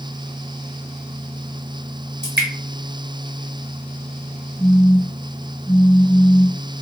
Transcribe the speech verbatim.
(no speech)